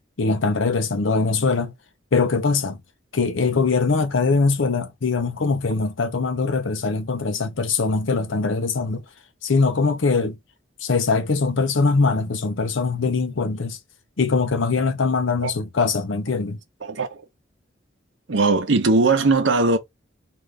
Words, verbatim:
y la están regresando a Venezuela. Pero ¿qué pasa? Que el gobierno de acá de Venezuela, digamos como que no está tomando represalias contra esas personas que lo están regresando, sino como que se sabe que son personas malas, que son personas delincuentes, y como que más bien la están mandando a sus casas, ¿me entiendes? Wow. ¿Y tú has notado